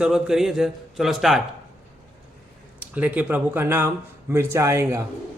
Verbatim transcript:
શરૂઆત કરીએ છીએ. ચલો સ્ટાર્ટ. એટલે કે પ્રભુ કા નામ મિર્ચા આएगा.